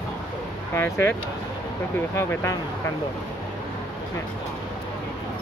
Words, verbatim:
ไฟล์เซตก็คือเข้าไปตั้งกันบทเนี่ย